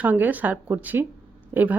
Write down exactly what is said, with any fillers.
সঙ্গে সার্ভ করছি। এইভাবে